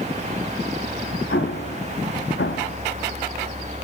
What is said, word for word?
(no speech)